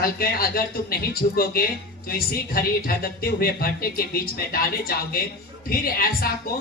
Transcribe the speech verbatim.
अगर अगर तुम नहीं झुकोगे तो इसी घड़ी ढलकते हुए भट्टे के बीच में डाले जाओगे। फिर ऐसा कौन